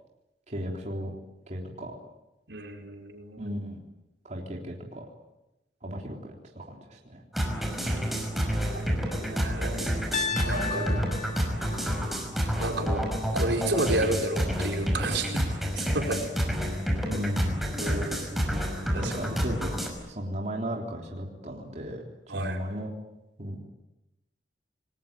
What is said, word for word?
契約書系とか、うーん、うん、会計系とか幅広くやってた感じですね。これいつまでやるんだろうっていう感じ。うん、確かにその名前のある会社だったので、はい、名前も、うん